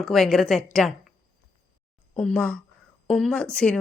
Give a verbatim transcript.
ഭയങ്കര തെറ്റാണ്. ഉമ്മ ഉമ്മ സിനു